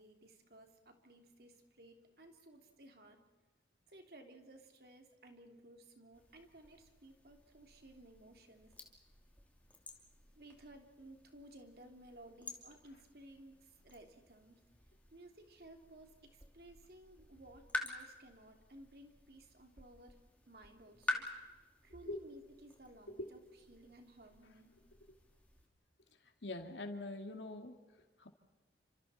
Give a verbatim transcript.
discuss, uplifts the spirit, and soothes the heart. So it reduces stress and improves mood and connects people through shared emotions. With her mm, through gentle melodies or inspiring rhythms. Music helps us expressing what words cannot and bring peace onto our mind also. Truly, music is the language of healing and harmony. Yeah, and uh, you know